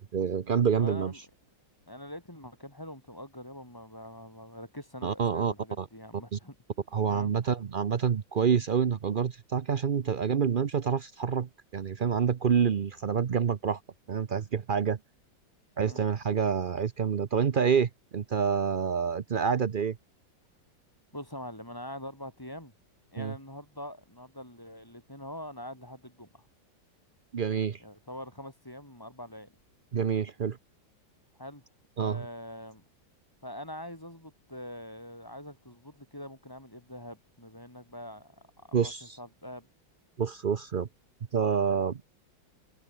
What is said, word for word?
آه، كان بجنب اه، الممشى. انا لقيت المكان حلو وانت مأجر يابا، ما ما- ما بركزش انا اه في الاسامي اه والحاجات اه دي آه، عامة. هو اه. عامة عامة كويس أوي إنك أجرت بتاعك عشان أنت تبقى جنب الممشى تعرف تتحرك، يعني فاهم، عندك كل الخدمات جنبك براحتك، فاهم، أنت عايز تجيب حاجة، عايز مم. تعمل حاجة، عايز تعمل ده. طب أنت إيه؟ أنت أنت قاعد قد إيه؟ بص يا معلم، انا قاعد اربع ايام، يعني مم. النهارده النهارده ال- الاتنين اهو، انا قاعد لحد الجمعة. جميل. يعني يعتبر خمس ايام اربع ليالي. جميل حلو. حلو. اه. آه. فانا عايز اظبط، آه عايزك تظبط لي كده، ممكن اعمل ايه في دهب بما انك بقى اربعة وعشرين بص ساعة في دهب. بص بص يابا، أنت